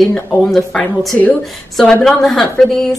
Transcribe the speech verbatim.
didn't own the final two, so I've been on the hunt for these.